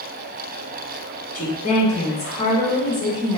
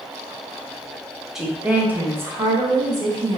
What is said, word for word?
Ji Bang Tan's heartily as if he